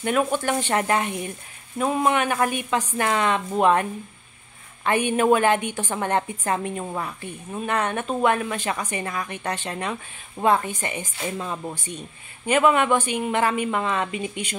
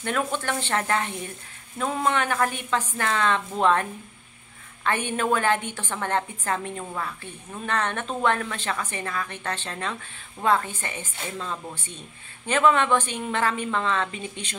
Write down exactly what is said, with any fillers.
Nalungkot lang siya dahil nung mga nakalipas na buwan, ay nawala dito sa malapit sa amin yung waki. Nung na, natuwa naman siya kasi nakakita siya ng waki sa S M mga bossing. Ngayon pa mga bossing, maraming mga benepisyo